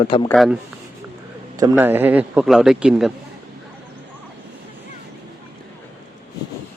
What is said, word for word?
มาทำการจำหน่ายให้พวกเราได้กินกัน